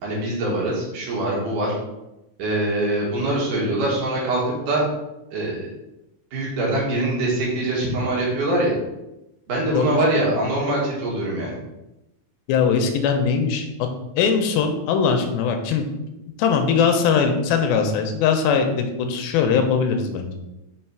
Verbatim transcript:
Hani biz de varız. Şu var, bu var. Ee, bunları söylüyorlar. Sonra kalkıp da e, büyüklerden birinin destekleyici açıklamalar yapıyorlar ya. Ben de buna Doğru. var ya anormal tilt oluyorum yani. Ya o eskiden neymiş? Bak, en son Allah aşkına bak şimdi tamam bir Galatasaray sen de Galatasaraylısın. Galatasaray dedikodusu şöyle yapabiliriz bence.